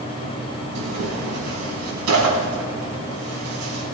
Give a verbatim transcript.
(no speech)